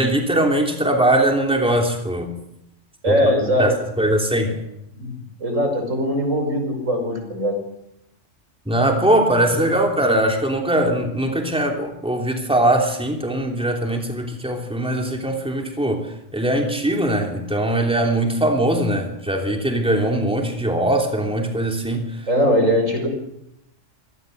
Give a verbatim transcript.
literalmente trabalha no negócio, tipo, É, exato. essas coisas assim. Exato, é todo mundo envolvido no bagulho, tá ligado? Ah, pô, parece legal, cara. Acho que eu nunca, nunca tinha ouvido falar assim tão diretamente sobre o que que é o filme, mas eu sei que é um filme, tipo, ele é antigo, né? Então ele é muito famoso, né? Já vi que ele ganhou um monte de Oscar, um monte de coisa assim. É, não, ele é antigo.